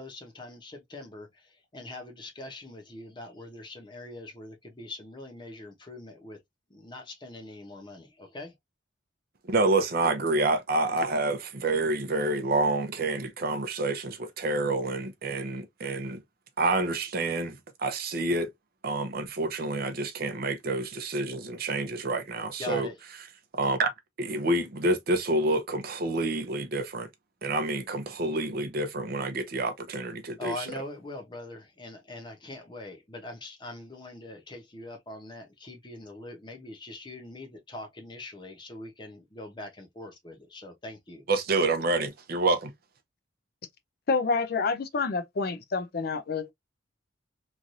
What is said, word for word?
sometime in September and have a discussion with you about where there's some areas where there could be some really major improvement with not spending any more money. Okay? No, listen, I agree. I, I, I have very, very long, candid conversations with Terrell, and and and I understand. I see it. Um, unfortunately, I just can't make those decisions and changes right now. Got so, it. um, we this this will look completely different, and I mean completely different when I get the opportunity to do Oh, I so. know it will, brother, and and I can't wait. But I'm s- I'm going to take you up on that and keep you in the loop. Maybe it's just you and me that talk initially, so we can go back and forth with it. So thank you. Let's do it. I'm ready. You're welcome. So, Roger, I just wanted to point something out really